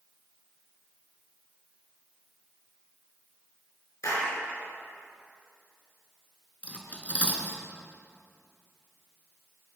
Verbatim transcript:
(no speech)